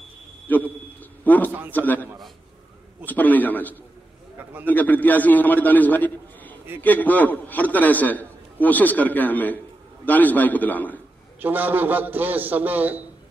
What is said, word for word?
जो पूर्व सांसद है हमारा, उस पर नहीं जाना चाहिए। गठबंधन के प्रत्याशी हैं हमारे दानिश भाई, एक एक वोट हर तरह से कोशिश करके हमें दानिश भाई को दिलाना है। चुनावी वक्त है, समय